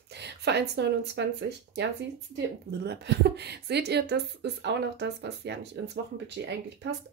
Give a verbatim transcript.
Für eins neunundzwanzig. Ja, seht ihr, seht ihr, das ist auch noch das, was ja nicht ins Wochenbudget eigentlich passt.